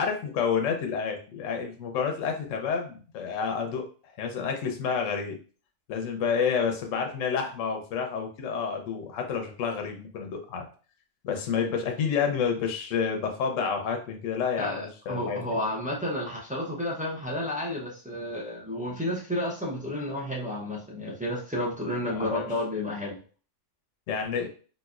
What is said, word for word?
عارف مكونات الاكل الأ- مكونات الاكل تمام، ادوق يعني مثلا اكل اسمها غريب، لازم بقى ايه، بس ابقى عارف ان هي لحمه او فراخ او كده، اه ادوق حتى لو شكلها غريب ممكن ادوق عادي. بس ما يبقاش اكيد يعني، ما يبقاش ضفادع او حاجات من كده، لا يا عم آه، مش هو الحاجات هو دي. عامة الحشرات وكده فاهم حلال عادي، بس آه، وفي ناس كتير اصلا بتقول ان هو حلو عامة، يعني في ناس كتير بتقول ان ما الجراد دوت اعرفش بيبقى حلو. يعني.